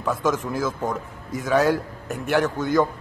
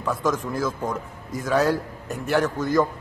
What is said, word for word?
Pastores Unidos por Israel en Diario Judío.